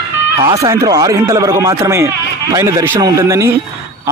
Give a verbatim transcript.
ఆ సాయంత్రం ఆరు గంటల వరకు మాత్రమే పైన దర్శనం ఉంటుందని